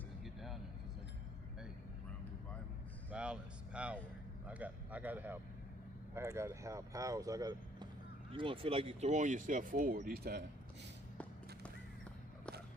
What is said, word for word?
Get down there. It's like, hey, around with violence. Violence, power. I got, I got to have, I got to have power. So I got to. You want to feel like you're throwing yourself forward each time.